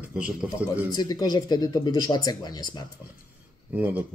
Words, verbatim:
tylko że to wtedy... Okolicy, tylko że wtedy to by wyszła cegła, nie smartfon. No dokładnie.